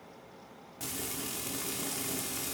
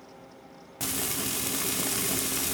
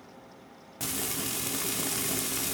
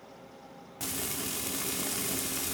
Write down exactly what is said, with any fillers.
(no speech)